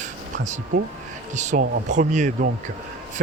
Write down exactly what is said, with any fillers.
principaux qui sont en premier donc